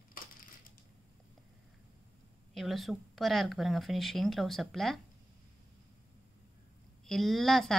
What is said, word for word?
எவ்வளோ சூப்பராக இருக்குது பாருங்கள் ஃபினிஷிங் க்ளோஸ்அப்பில். எல்லா